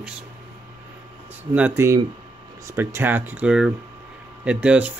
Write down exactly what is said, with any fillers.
It's nothing spectacular. It does